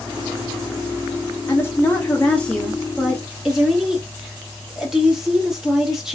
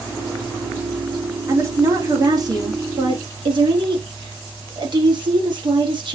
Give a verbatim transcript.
I must not harass you, but is there any... Do you see the slightest